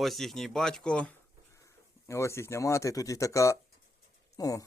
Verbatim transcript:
Ось їхній батько, ось їхня мати. Тут їх така, ну,